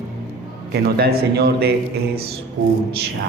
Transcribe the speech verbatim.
que nos da el Señor de escuchar.